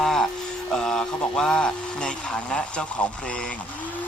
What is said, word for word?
เอ่อเขาบอกว่าในฐานะเจ้าของเพลง